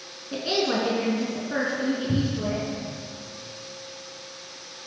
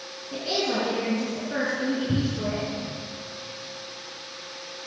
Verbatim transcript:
It is like Adrian says at first, but you get used to it.